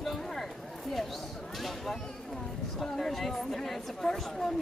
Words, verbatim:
Don't hurt. Yes. They're nice. They're nice. The first one.